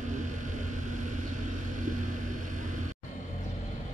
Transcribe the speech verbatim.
(no speech)